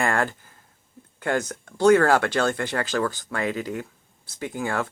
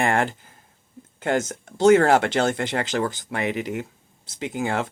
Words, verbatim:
add, because believe it or not, but jellyfish actually works with my A D D. Speaking of,